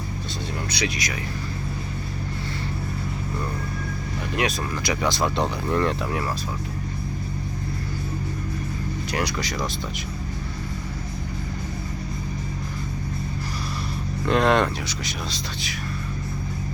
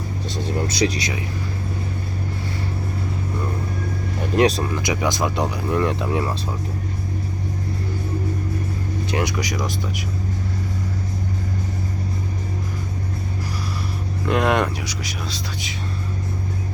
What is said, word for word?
W zasadzie mam trzy dzisiaj. No. Ale to nie są naczepy asfaltowe. Nie, nie, tam nie ma asfaltu. Ciężko się rozstać. Nie, ciężko się rozstać.